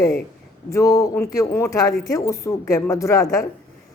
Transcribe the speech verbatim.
गए, जो उनके ऊँट आदि थे वो सूख गए। मधुराधर